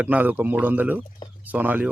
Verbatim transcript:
నాది ఒక మూడు వందలు సోనాలి